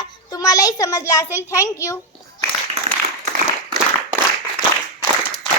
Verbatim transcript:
तुम्हालाही समजला असेल. थँक्यू.